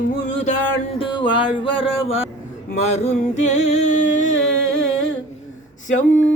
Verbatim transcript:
முழுதாண்டு வாழ்வரவா மருந்தே செம்